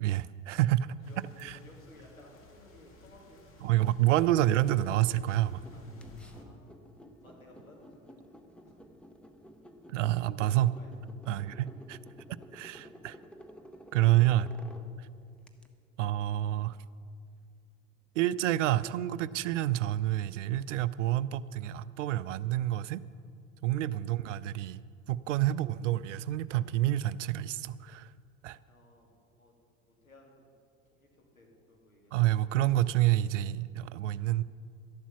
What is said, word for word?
위에. 어, 이거 막 무한도전 이런 데도 나왔을 거야, 아마. 아, 안 봐서? 아, 그래? 그러면, 어, 일제가 천구백칠 년 전후에 이제 일제가 보안법 등의 악법을 만든 것은 독립운동가들이 국권 회복 운동을 위해 성립한 비밀 단체가 있어. 어, 뭐, 뭐 대한 독립협회 뭐 그런 거 아, 예, 뭐 얘기하는 그런 것 중에 이제 뭐 있는